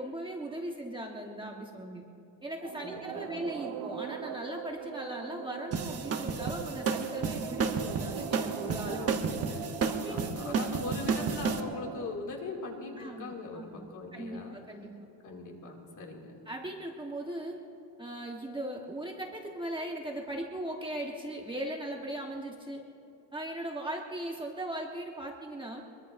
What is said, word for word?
ரொம்பவே உதவி செஞ்சாங்கன்னு தான் அப்படி சொல்ல முடியும். எனக்கு சனிக்கிழமை வேலை இருக்கும். ஆனா நான் நல்லா படிச்சு நல்லா நல்லா வரணும் அப்படின்றதுக்காக அவங்க நான் சனிக்கிழமை விடுமுறை போட்டாங்க. எனக்கு ஒரு அளவு ஆனா ஒரு விதத்துல அவங்க உங்களுக்கு உதவி பண்ணிட்டு இருக்காங்க ஒரு பக்கம் இல்லையா? கண்டிப்பா, கண்டிப்பா. கண்டிப்பா. சரிங்க. அப்படின்னு இருக்கும்போது ஆ, இது ஒரு கட்டத்துக்கு மேல எனக்கு அந்த படிப்பும் ஓகே ஆயிடுச்சு. வேலை நல்லபடியா அமைஞ்சிருச்சு. ஆ, என்னோட வாழ்க்கை, சொந்த வாழ்க்கைன்னு பார்த்தீங்கன்னா